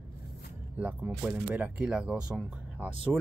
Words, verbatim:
La, como pueden ver aquí, las dos son azules.